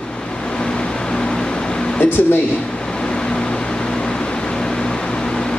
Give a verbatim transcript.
into me.